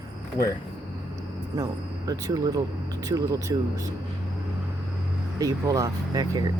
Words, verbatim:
Where? No, the two little, the two little tubes that you pulled off back here.